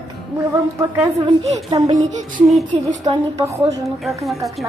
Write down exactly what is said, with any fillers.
Мы вам показывали, там были шницели, что они похожи, ну как на как на